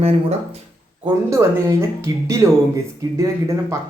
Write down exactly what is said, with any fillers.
ഞാനും കൂടെ കൊണ്ടുവന്നു കഴിഞ്ഞാൽ കിഡിലാവും ഗൈസ്. കിഡിനെ കിഡിനെ പക്ക